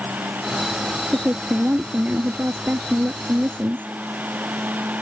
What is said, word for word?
It takes me months and now to draw staff and look and listen.